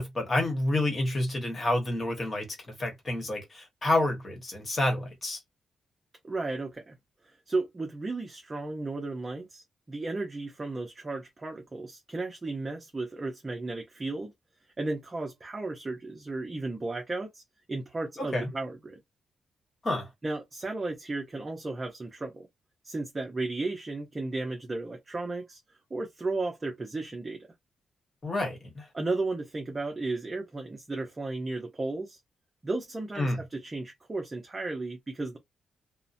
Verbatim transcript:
but I'm really interested in how the northern lights can affect things like power grids and satellites. Right, okay. So, with really strong northern lights, the energy from those charged particles can actually mess with Earth's magnetic field and then cause power surges or even blackouts in parts of the Okay. power grid. Huh. Now, satellites here can also have some trouble, since that radiation can damage their electronics or throw off their position data. Right. Another one to think about is airplanes that are flying near the poles. They'll sometimes Hmm. have to change course entirely because the